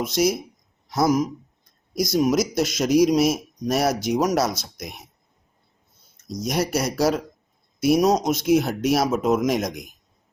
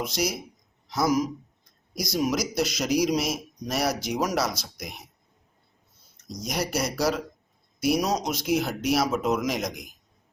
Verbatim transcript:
से हम इस मृत शरीर में नया जीवन डाल सकते हैं। यह कहकर तीनों उसकी हड्डियां बटोरने लगे।